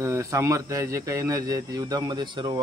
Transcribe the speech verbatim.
सामर्थ्य आहे, जे काही एनर्जी आहे ती युद्धामध्ये सर्व